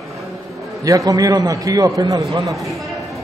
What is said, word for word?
Ya comieron aquí o apenas les van a